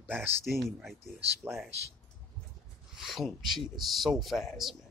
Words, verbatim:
Bastine right there, splash. Boom, she is so fast, man.